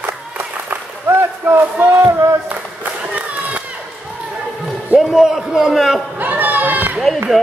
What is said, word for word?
Let's go, Forest! One more, come on now. There you go.